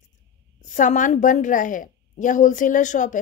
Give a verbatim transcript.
सामान बन रहा है या होलसेलर शॉप है,